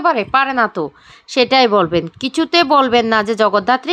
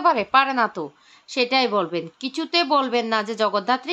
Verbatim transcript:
পারে পারে না তো সেটাই বলবেন, কিছুতে বলবেন না যে জগদ্ধাত্রী